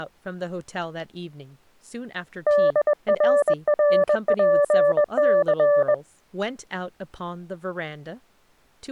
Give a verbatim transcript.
out from the hotel that evening, soon after tea, and Elsie, in company with several other little girls, went out upon the veranda